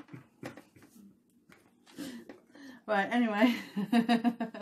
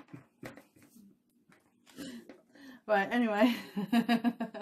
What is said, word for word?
Right, anyway.